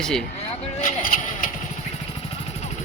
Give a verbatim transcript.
છે